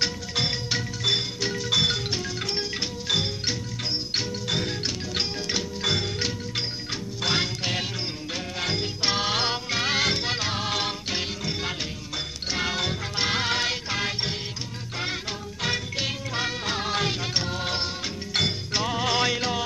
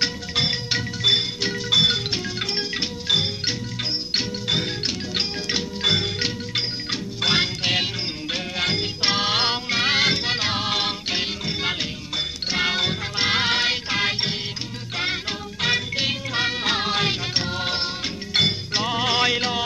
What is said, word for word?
(no speech)